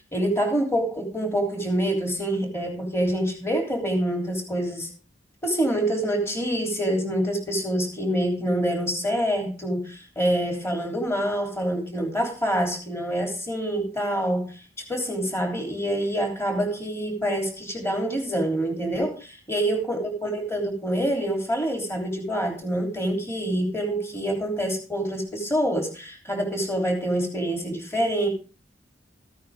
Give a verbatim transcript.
Ele estava um pouco, com um pouco de medo, assim, é, porque a gente vê também muitas coisas, tipo assim, muitas notícias, muitas pessoas que meio que não deram certo, é, falando mal, falando que não tá fácil, que não é assim e tal, tipo assim, sabe? E aí acaba que parece que te dá um desânimo, entendeu? E aí eu, co- eu comentando com ele, eu falei, sabe? Eu digo, ah, tu não tem que ir pelo que acontece com outras pessoas, cada pessoa vai ter uma experiência diferente.